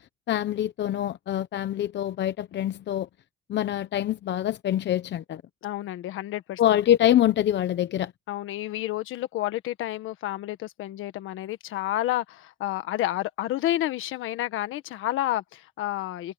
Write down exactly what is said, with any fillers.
ఫ్యామిలీతోనో ఆహ్, ఫ్యామిలీతో బయట ఫ్రెండ్స్‌తో మన టైమ్స్ బాగా స్పెండ్ చేయొచ్చంటారు. అవునండి. Hundred percent. క్వాలిటీ టైమ్ ఉంటది వాళ్ళ దగ్గర. అవును. ఇవి ఈ రోజుల్లో క్వాలిటీ టైమ్ ఫ్యామిలీతో స్పెండ్ చేయటం అనేది చాలా ఆహ్, అది అరు అరుదైన విషయం అయినా గానీ చాలా ఆహ్,